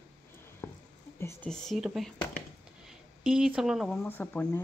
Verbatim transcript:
Este sirve. Y solo lo vamos a poner